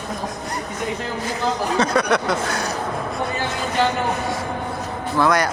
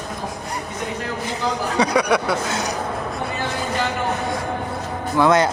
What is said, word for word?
Isa-isa yung mukha ba? Mamaya,